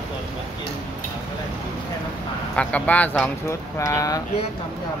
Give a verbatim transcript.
ส่วนมากินก็ได้กินแค่น้ำปลาผักกลับบ้านสองชุดครับ